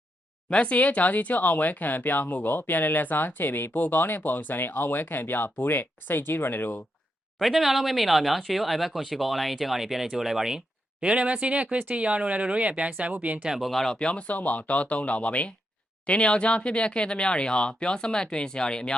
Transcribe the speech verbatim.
မက်ဆီရဲ့ဂျာစီချွတ်အောင်ပွဲခံပြမှုကိုပြန်လည်လက်စားချေပြီးပိုကောင်းတဲ့ပုံစံနဲ့အောင်ပွဲခံပြဘူးတဲ့စိတ်ကြီးရနေတို့ပရိသတ်များလုံးမိတ်လာများရွှေရိုးအိုင်ဘတ်ခွန်ရှိကောအွန်လိုင်းအကျဉ်းကနေပြန်လည်ကြိုလိုက်ပါတယ်လီယိုနယ်မက်ဆီနဲ့ခရစ္စတီယာနိုရိုနယ်ဒိုတို့ရဲ့ပြိုင်ဆိုင်မှုပြင်းထန်ပုံကတော့ပြောမဆုံးအောင်တောသုံးတောင်ပါပဲဒီနေရာကြားဖြစ်ပျက်ခဲ့သမျှတွေဟာပြောစမှတ်တွင်စရာတွေအများ